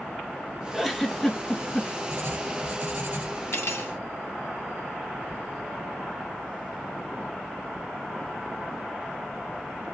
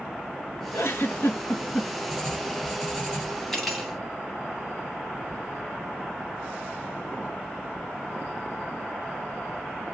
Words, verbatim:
(no speech)